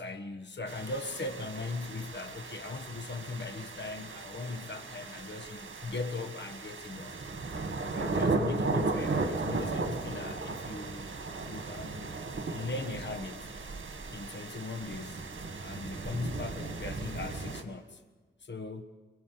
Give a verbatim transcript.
I use. So I can just set my mind to it that okay, I want to do something by this time. I want it that time and just you know get up and get it done. So just make it into a habit because I feel that if you you can learn a habit in twenty-one days and it becomes part of you, I think at six months. So